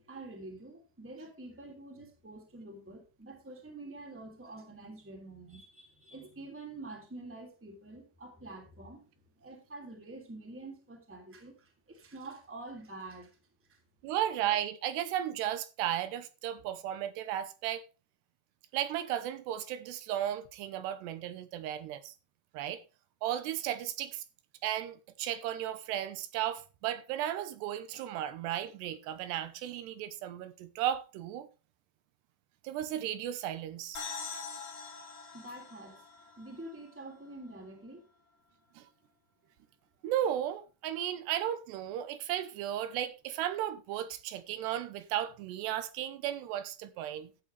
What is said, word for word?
I really do. There are people who just post to look good, but social media has also organized real movements. It's given marginalized people a platform. It has raised millions for charity. It's not all bad. You are right. I guess I'm just tired of the performative aspect. Like my cousin posted this long thing about mental health awareness, right? All these statistics and check on your friends stuff. But when I was going through my, my breakup and actually needed someone to talk to, there was a radio silence. That hurts. Did you reach out to him directly? No, I mean, I don't know. It felt weird. Like, if I'm not worth checking on without me asking, then what's the point?